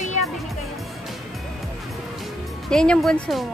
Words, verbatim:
Yan yung bunso mo.